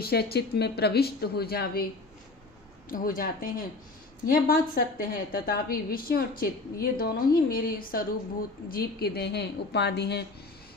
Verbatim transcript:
विषय चित्त में प्रविष्ट हो जावे हो जाते हैं। यह बात सत्य है, तथापि विषय और चित्त ये दोनों ही मेरे स्वरूप भूत जीव के देह हैं, उपाधि हैं।